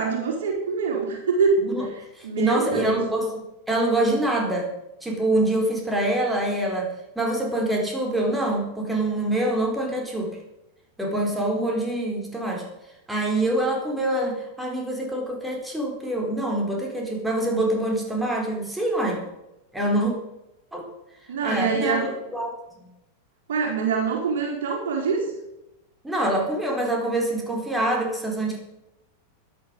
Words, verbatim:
de você com o meu. No E Meu nossa, e ela não Deus. gosta ela não gosta de nada. Tipo, um dia eu fiz pra ela, aí ela: "Mas você põe ketchup?" Eu: "Não, porque no no meu eu não ponho ketchup. Eu ponho só o molho de de tomate". Aí eu ela comeu, ela: "Amiga, você colocou ketchup". Eu: "Não, não botei ketchup". "Mas você botou molho de tomate?" Eu: "Sim, uai". Ela não Não, e aí ela. não. Ué, mas ela não comeu então, por causa disso? Não, ela comeu, mas ela comeu assim desconfiada, com sensação de